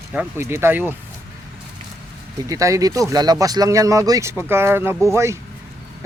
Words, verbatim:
Yan, pwede tayo. Pwede tayo dito. Lalabas lang yan mga goix pagka nabuhay.